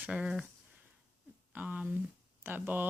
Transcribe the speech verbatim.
for um, that ball.